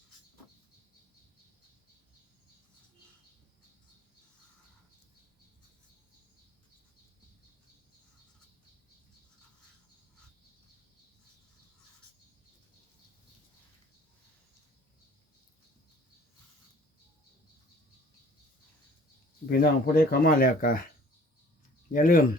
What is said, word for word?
พี่น้องผู้ใดเข้ามาแล้วก็อย่าลืม